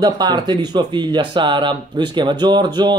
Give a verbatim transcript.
da parte di sua figlia Sara. Lui si chiama Giorgio,